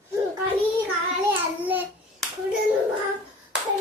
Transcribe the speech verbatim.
കളി കാളെ അല്ലേ